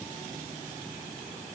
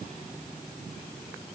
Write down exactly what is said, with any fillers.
(no speech)